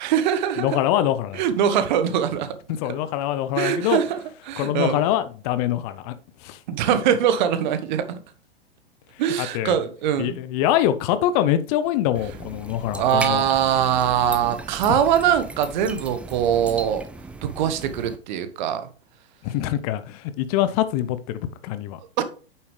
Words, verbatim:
野原は野原だ。野原は野原。そう、野原は野原だけど、この野原はダメ野原。ダメ野原なんや。だって、うん、いやよ、蚊とかめっちゃ多いんだもん、この野原。あー、蚊はなんか全部をこう、ぶっ壊してくるっていうか。なんか、一番殺意持ってる僕、蚊には。